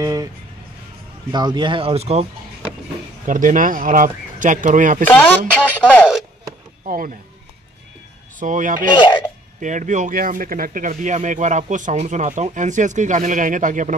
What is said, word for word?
डाल दिया है और इसको कर देना है। और आप चेक करो यहाँ पे सिस्टम ऑन है। सो यहाँ पे पेड भी हो गया, हमने कनेक्ट कर दिया। मैं एक बार आपको साउंड सुनाता हूँ। एनसीएस के गाने लगाएंगे ताकि अपना